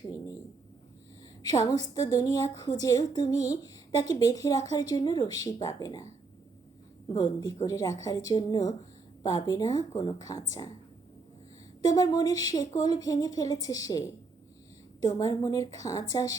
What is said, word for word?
কিছুই নেই। সমস্ত দুনিয়া খুঁজেও তুমি তাকে বেঁধে রাখার জন্য রশি পাবে না, বন্দি করে রাখার জন্য পাবে না কোনো খাঁচা। তোমার মনের শেকল ভেঙে ফেলেছে সে, তোমার মনের খাঁচা